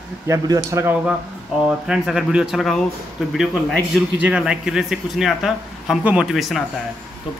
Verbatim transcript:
या वीडियो अच्छा लगा होगा। और फ्रेंड्स अगर वीडियो अच्छा लगा हो तो वीडियो को लाइक जरूर कीजिएगा, लाइक करने से कुछ नहीं आता, हमको मोटिवेशन आता है। तो